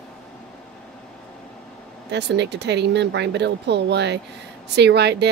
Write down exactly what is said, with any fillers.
That's the nictitating membrane, but it'll pull away. See right there?